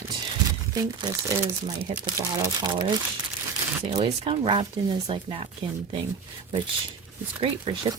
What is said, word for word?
I think this is my Hit the Bottle polish. They always come wrapped in this like napkin thing, which is great for shipping.